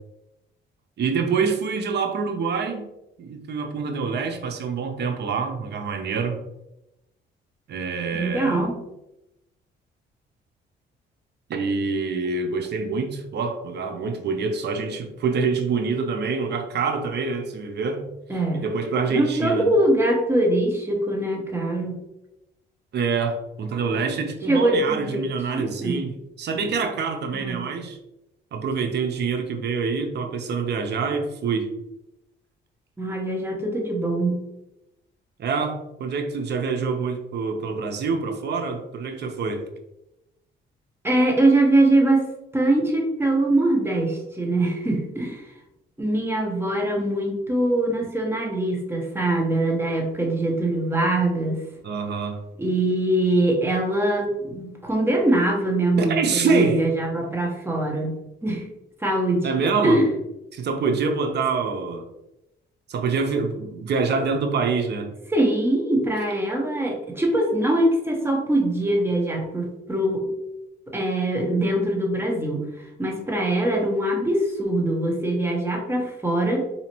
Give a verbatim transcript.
E depois fui de lá para o Uruguai e fui a Punta del Este, passei um bom tempo lá, um lugar maneiro. É, Legal. E gostei muito, ó, lugar muito bonito, só gente, muita gente bonita também, lugar caro também, né, de se viver. E É. depois para Não, Argentina. todo lugar turístico, né, caro? É, Punta del Este é tipo um Chegou aí para balneário de milionário Argentina? assim. Sabia que era caro também, né, Ah, mas aproveitei o dinheiro que veio aí, tava pensando em viajar e fui. ah, viajar tudo de bom. É, onde é que tu já viajou muito pro- pelo Brasil, para fora? Pra onde é que tu já foi? É, eu já viajei bastante pelo Nordeste, né? Minha avó era muito nacionalista, sabe? Ela é da época de Getúlio Vargas Aham. e ela condenava minha mãe quando a gente Sim. viajava para fora. É Saúde. mesmo? Você só podia botar. o- Só podia vi- viajar dentro do país, né? Sim, para ela, tipo assim, não é que você só podia viajar pro, pro, é, dentro do Brasil, mas para ela era um absurdo você viajar para fora